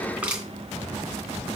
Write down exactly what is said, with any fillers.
(no speech)